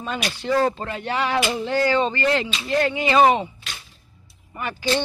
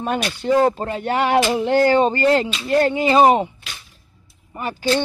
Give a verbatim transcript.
Amaneció por allá, lo leo bien, bien, hijo. Aquí.